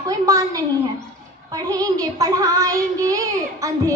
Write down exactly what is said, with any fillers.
कोई मान नहीं है। पढ़ेंगे पढ़ाएंगे अंधेरे